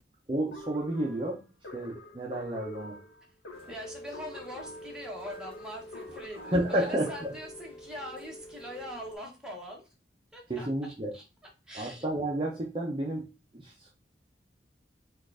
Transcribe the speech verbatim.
O solo bir geliyor. İşte ne derlerdi ona. Ya işte bir Holy Wars giriyor oradan Martin Friedman. Öyle sen diyorsun ki ya yüz kilo ya Allah falan. Kesinlikle. Hatta yani gerçekten benim